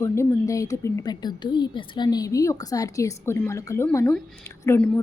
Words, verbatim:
ముందే అయితే పిండి పెట్టొద్దు. ఈ పెసలు అనేవి ఒకసారి చేసుకొని మొలకలు మనం రెండు మూడు